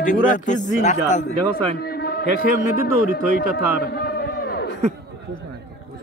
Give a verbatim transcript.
पूरा किस जिंदा देखो सान है खेम ने दौड़ी तो इटा थार